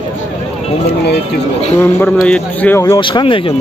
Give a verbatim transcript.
o'n bir million yetti yuz. o'n bir million yetti yuzga yoshi qanday ekan?